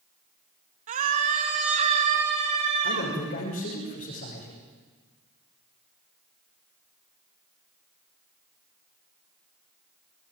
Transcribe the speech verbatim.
I don't think I'm suited for society.